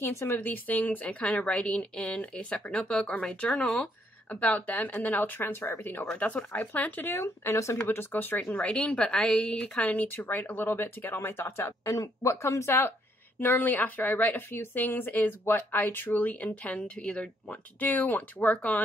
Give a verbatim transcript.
taking some of these things and kind of writing in a separate notebook or my journal about them, and then I'll transfer everything over. That's what I plan to do. I know some people just go straight in writing, but I kind of need to write a little bit to get all my thoughts out. And what comes out normally after I write a few things is what I truly intend to either want to do, want to work on,